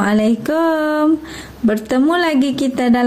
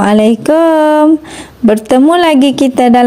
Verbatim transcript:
Assalamualaikum. Bertemu lagi kita dalam